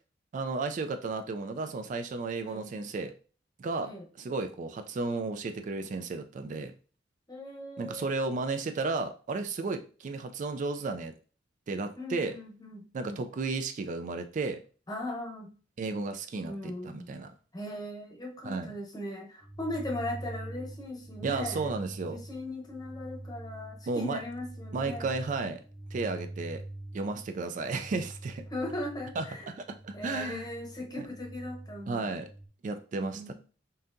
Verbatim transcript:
あの、相性良かったなって思うのが、その最初の英語の先生が、うん。すごいこう発音を教えてくれる先生だったんで、うなんかそれをーん。真似してたら、あれすごい君発音上手だねってなっうん、うん、て、うん。なんか得意意識が生まれて、ああ、英語が好きになっていったみうん。たいな。へえ、よかったはい。ですね。褒めてもらったら嬉しいしいや、そうなんでね、自すよ。信につながるから好きもう、になま、れますよ毎回、ね。はい、手挙げて読ませてくださいって。えー、積極的だったんだ。はい、やってました。うん